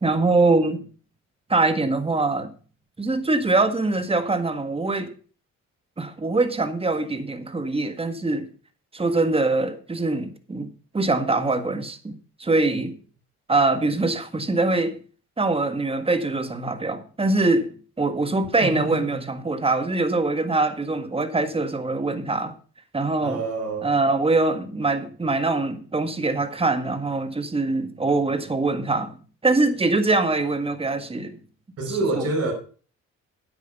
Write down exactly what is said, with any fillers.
然后大一点的话，就是最主要真的是要看他们，我会我会强调一点点课业，但是说真的，就是不想打坏关系，所以呃，比如说像我现在会让我女儿背九九乘法表，但是我我说背呢，我也没有强迫她，我就是有时候我会跟她，比如说我会开车的时候，我会问她，然后呃，我有买买那种东西给她看，然后就是偶尔我会抽问她，但是也就这样而已，我也没有给她写。可是我觉得